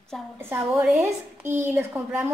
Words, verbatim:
sabores y los compramos